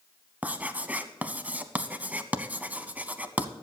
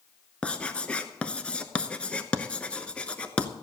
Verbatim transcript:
(no speech)